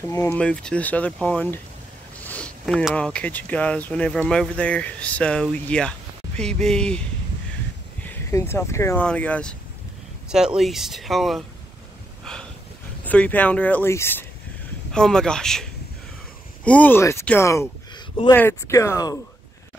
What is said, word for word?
And we'll move to this other pond. And I'll catch you guys whenever I'm over there. So, yeah. P B in South Carolina, guys. It's at least, I don't know, three pounder at least. Oh my gosh. Ooh, let's go. Let's go.